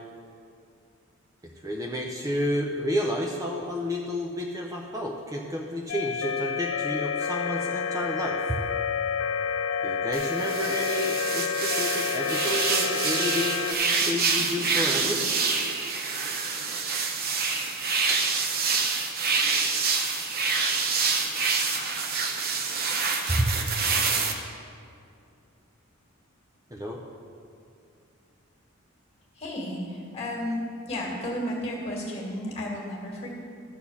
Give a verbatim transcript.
It really makes you realize how a little bit of a help can completely change the trajectory of someone's entire life. Do you guys remember any specific episodes that really stayed with you forever? Hello? Hey, um, yeah, going back to your question, I will never forget.